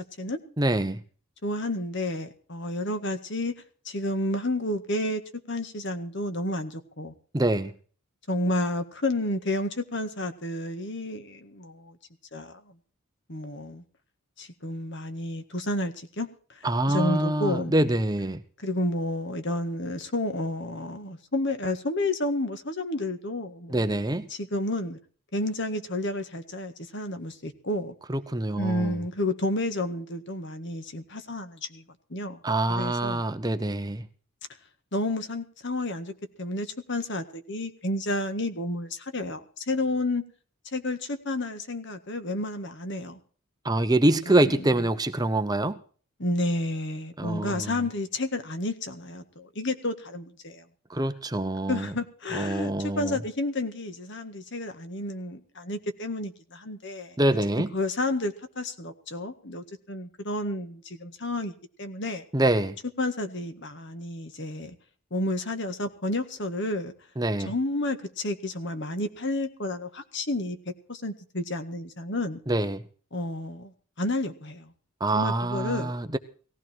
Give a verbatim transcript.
자체는 네. 좋아하는데 어 여러 가지 지금 한국의 출판 시장도 너무 안 좋고 네. 정말 큰 대형 출판사들이 뭐 진짜 뭐 지금 많이 도산할 지경 그 아 정도고 네네. 그리고 뭐 이런 소 어 소매 아 소매점 뭐 서점들도 뭐 네네. 지금은 굉장히 전략을 잘 짜야지 살아남을 수 있고 음 그렇군요. 그리고 도매점들도 많이 지금 파산하는 중이거든요. 그래서 아 네네. 너무 상 상황이 안 좋기 때문에 출판사들이 굉장히 몸을 사려요. 새로운 책을 출판할 생각을 웬만하면 안 해요. 아 이게 리스크가 있기 그러니까 때문에 혹시 그런 건가요? 네. 뭔가 어. 사람들이 책을 안 읽잖아요 또. 이게 또 다른 문제예요. 그렇죠. 출판사들이 어. 힘든 게 이제 사람들이 책을 안 읽는 안 읽기 때문이기는 한데 어쨌든 네네. 그걸 사람들을 탓할 수는 없죠. 근데 어쨌든 그런 지금 상황이기 때문에 네. 출판사들이 많이 이제 몸을 사려서 번역서를 네. 정말 그 책이 정말 많이 팔릴 거라는 확신이 백 퍼센트 들지 않는 이상은 네. 어 안 하려고 해요. 정말 그거를 아 네.